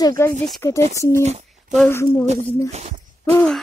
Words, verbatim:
Так, здесь кататься невозможно. Ох.